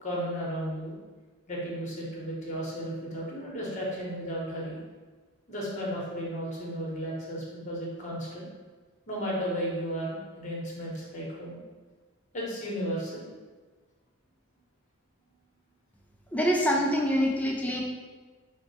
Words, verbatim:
calming around you, letting you sit with yourself without you know distraction, without hurry. The smell of rain also you know relaxes because it's constant. No matter where you are, rain smells like home. It's universal. There is something uniquely clean